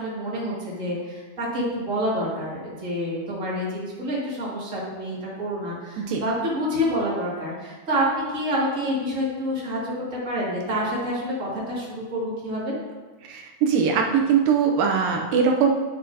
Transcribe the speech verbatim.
আমার মনে হচ্ছে যে তাকে একটু বলা দরকার যে, "তোমার এই জিনিসগুলো একটু সমস্যা, তুমি এটা করো না।" জি। বা একটু বুঝিয়ে বলা দরকার। তো আপনি কি আমাকে এই বিষয়ে একটু সাহায্য করতে পারেন যে তার সাথে আসলে কথাটা শুরু করব কিভাবে? জি, আপনি কিন্তু আ এরকম